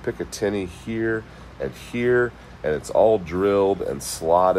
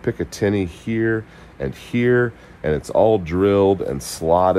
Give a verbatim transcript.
Picatinny here and here, and it's all drilled and slotted.